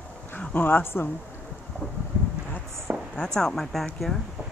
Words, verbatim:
Awesome. That's, that's out my backyard.